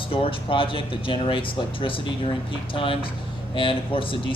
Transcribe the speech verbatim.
storage project that generates electricity during peak times, and of course the